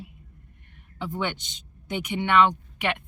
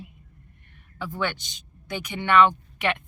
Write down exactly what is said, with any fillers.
of which they can now get